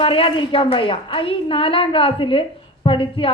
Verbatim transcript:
അറിയാതിരിക്കാൻ വയ്യ. ഈ നാലാം ക്ലാസ്സിൽ പഠിച്ച